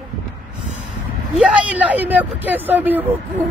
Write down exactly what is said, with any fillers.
Ya ilahi, मैं कुछ कैसा भी